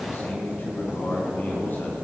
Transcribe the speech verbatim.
to record videos